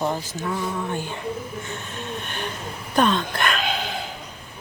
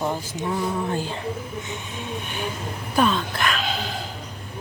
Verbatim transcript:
знає. Так.